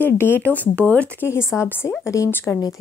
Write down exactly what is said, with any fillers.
ये date of birth के हिसाब से अरेंज करने थे।